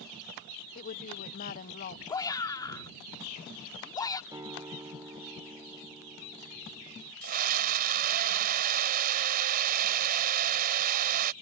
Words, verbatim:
It would be with Madame Blanc.